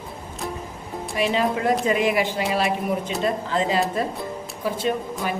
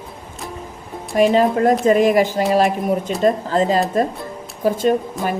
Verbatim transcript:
pineapple ചെറിയ കഷ്ണങ്ങളാക്കി മുറിച്ചിട്ട് അതിനകത്ത് കുറച്ച് മഞ്ഞ